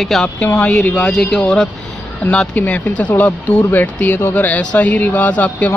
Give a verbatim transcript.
कि आपके वहाँ ये रिवाज है कि औरत नात की महफिल से थोड़ा दूर बैठती है, तो अगर ऐसा ही रिवाज आपके वहाँ